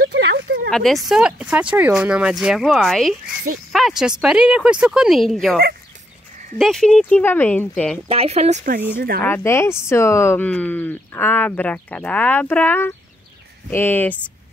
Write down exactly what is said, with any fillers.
Adesso faccio io una magia, vuoi? Sì. Faccio sparire questo coniglio. Definitivamente. Dai, fallo sparire, dai. Adesso mh, abracadabra e